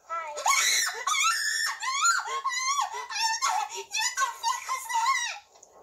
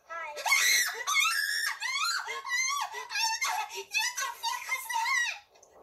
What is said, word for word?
Hi.